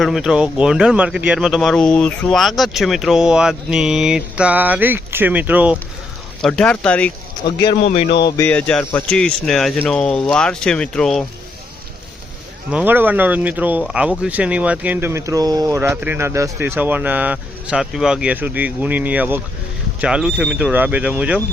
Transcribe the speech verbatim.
મિત્રો ગોંડલ માર્કેટ યાર્ડમાં તમારું સ્વાગત છે મિત્રો। આજની તારીખ છે મિત્રો અઢાર તારીખ અગિયારમો મહિનો બે હજાર પચીસ ને આજનો વાર છે મિત્રો મંગળવારના રોજ મિત્રો। આવક વિશેની વાત કરીએ તો મિત્રો રાત્રિના દસથી સવારના સાત વાગ્યા સુધી ગુણીની આવક ચાલુ છે મિત્રો રાબેતા મુજબ।